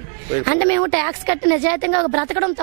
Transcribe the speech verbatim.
అంటే మేము ట్యాక్స్ కట్టి నిజాయితీగా బ్రతకడం